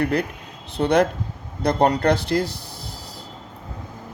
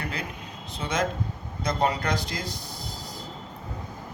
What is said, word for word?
bit so that the contrast is